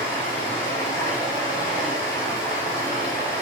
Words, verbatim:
(no speech)